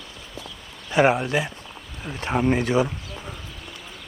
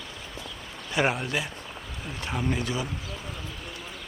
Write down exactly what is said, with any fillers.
Herhalde. Öyle tahmin ediyorum.